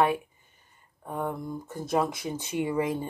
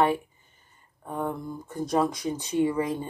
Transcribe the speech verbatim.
um, conjunction to Uranus.